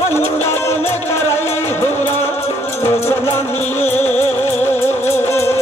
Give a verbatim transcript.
कराई हुरा